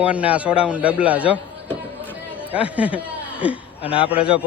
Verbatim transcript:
પવન ને આ સોડા હું ડબલા જો અને આપણે જો